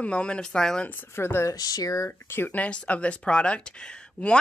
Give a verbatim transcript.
A moment of silence for the sheer cuteness of this product. One